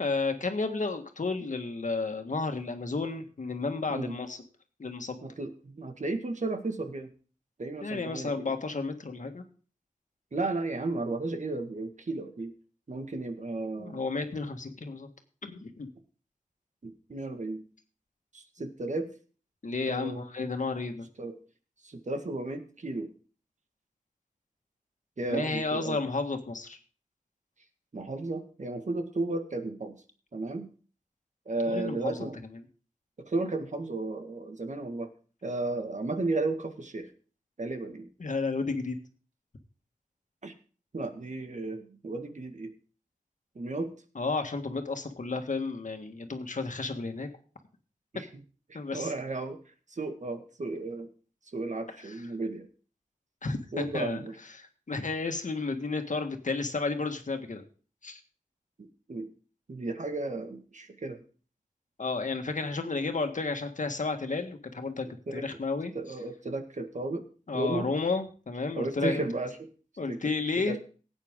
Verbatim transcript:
آه كم يبلغ طول ال- نهر الأمازون من المنبع مم. للمصب للمصب؟ هت- هتلاقيه طول شارع فيصل كده. تلاقيه مثلا يعني مثلا حوالي. أربعتاشر متر ولا حاجة. لا لا يا عم، أربعتاشر ايه ده؟ كيلو اكيد. ممكن يبقى هو مية واتنين وخمسين كيلو بالظبط. مية وأربعين. ستة آلاف. ليه يا عم؟ هو ايه ده؟ نهر ايه ده؟ ستة آلاف وأربعمية كيلو. يا ما هي بنت أصغر الأرض. محافظة في مصر؟ محافظة هي المفروض أكتوبر كانت محافظة. تمام. تقول آه إنه محافظة أنت دلوقتي كمان. أكتوبر كانت محافظة زمان والله. آه عامة دي غالبا كفر الشيخ. غالبا يعني. يا لا، وادي جديد. لا دي آه، الوادي الجديد إيه؟ دمياط. اه عشان دمياط أصلا كلها فاهم يعني، يا دوب شوية الخشب اللي هناك. هو بس. يعني هو سوق اه سوق آه، سوق العفش والموبيليا. قول بقى عن- ما هي اسم المدينة تعرف بالتالي السبعة دي؟ برضه شفتها قبل كده. دي حاجة مش فاكرها. اه يعني فاكر احنا شفنا الإجابة، قلت لك عشان فيها سبع تلال، وكانت برضه قلت كانت لك رخمة أوي. قلت قلت لك الطوابق اه روما. روما تمام، طب قلت افتكر لك. بقى شو. قلت افتكر لي افتكر ليه؟